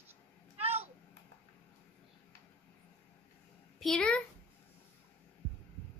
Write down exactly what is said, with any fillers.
Peter?